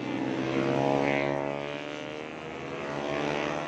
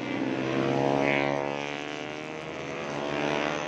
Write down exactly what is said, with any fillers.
(no speech)